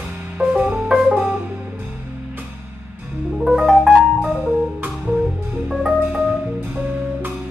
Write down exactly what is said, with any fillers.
(no speech)